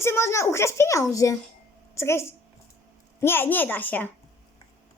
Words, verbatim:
Czy można ukraść pieniądze? Czekaj. Nie, nie da się.